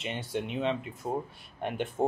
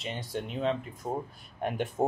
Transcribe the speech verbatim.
change the new M P four and the four